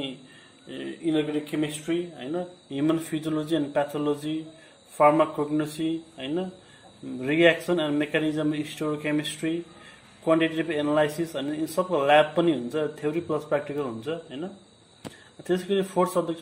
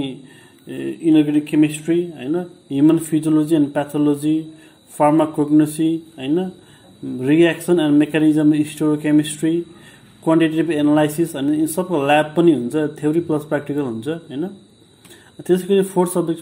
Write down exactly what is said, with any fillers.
इनर्गेनिक chemistry हैन, human physiology end pathology, pharmacognosy हैन, reaction end mechanism histochemistry, quantitative analysis अनि सबको lab पनि हुन्छ, theory plus practical हुन्छ हैन। त्यसैगरी फोर्थ सब्जेक्ट